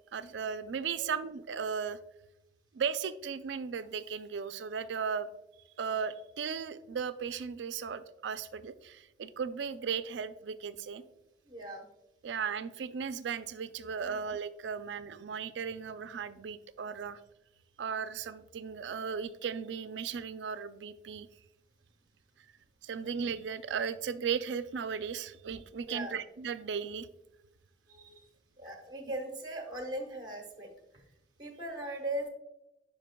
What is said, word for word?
or uh, maybe some uh, basic treatment that they can give, so that uh, uh, till the patient reaches hospital, it could be great help, we can say. Yeah. Yeah, and fitness bands which were uh, like uh, man- monitoring our heartbeat, or uh, or something, uh, it can be measuring our bp, something like that. Uh, it's a great help nowadays. We, we can Yeah. track that daily. Yeah, we can say online harassment. People nowadays